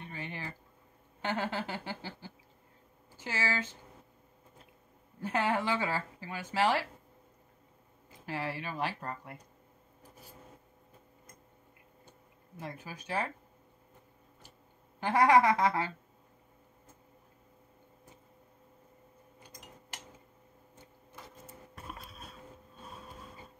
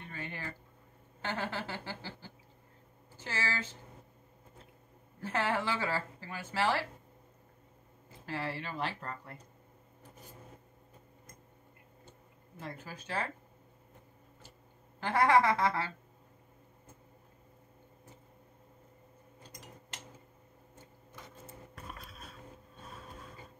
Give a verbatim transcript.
Right here. Cheers. Look at her. You want to smell it? Yeah, you don't like broccoli. Like Swiss chard?